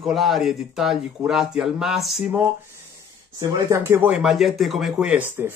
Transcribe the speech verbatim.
particolari e dettagli curati al massimo. Se volete anche voi magliette come queste,